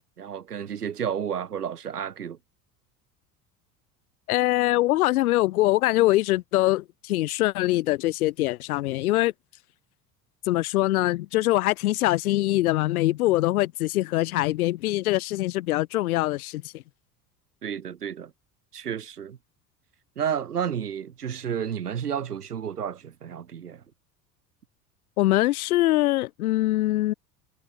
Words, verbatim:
然后跟这些教务啊或者老师 argue。呃，我好像没有过，我感觉我一直都挺顺利的这些点上面，因为怎么说呢，就是我还挺小心翼翼的嘛，每一步我都会仔细核查一遍，毕竟这个事情是比较重要的事情。对的，对的，确实。那那你就是你们是要求修够多少学分然后毕业啊？我们是，嗯，